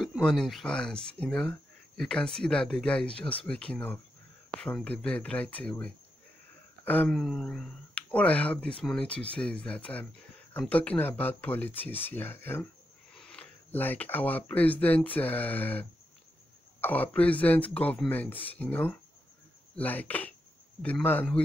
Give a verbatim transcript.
Good morning, fans. You know, you can see that the guy is just waking up from the bed right away. Um, all I have this morning to say is that I'm, I'm talking about politics here. Eh? Like our president, uh, our president government, you know, like the man who